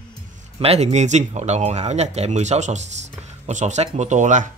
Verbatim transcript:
Máy thì nguyên zin, hoạt động hoàn hảo nha, chạy mười sáu sò con sò sắt Motorola.